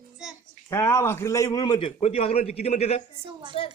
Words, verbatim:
ह्या भाकरीलाही मूळ म्हणते. कोणती भाकरी म्हणते? किती म्हणते?